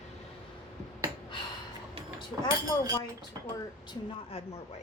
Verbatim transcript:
To add more white or to not add more white.